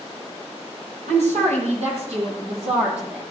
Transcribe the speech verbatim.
I'm sorry we vexed you with the bazaar today.